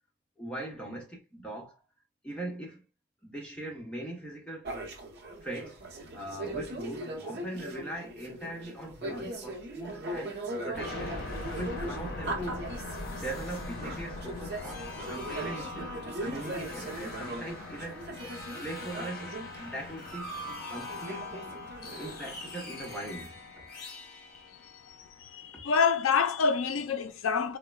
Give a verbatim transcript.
while domestic dogs, even if they share many physical traits uh, with wolves, often rely entirely on humans for food and protection. Even some of them develop behaviors focused on companionship, communication, and sometimes even playfulness that would be completely impractical in the wild. Well, that's a really good example.